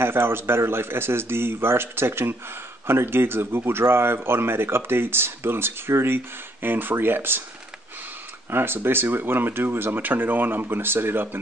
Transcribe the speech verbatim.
half hours battery life S S D, virus protection, one hundred gigs of Google Drive, automatic updates, built-in security, and free apps. Alright, so basically what I'm going to do is I'm going to turn it on, I'm going to set it up, and